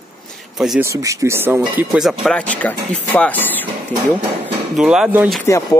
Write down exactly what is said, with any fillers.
fazer a substituição aqui, coisa prática e fácil, entendeu? Do lado onde que tem a porta